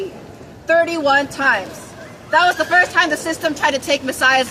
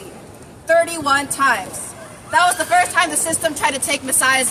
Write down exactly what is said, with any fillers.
thirty-one times. That was the first time the system tried to take Messiah's